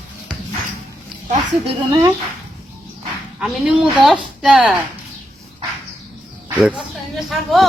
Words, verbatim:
পাঁচশো দেবে না আমি নিমু দশটা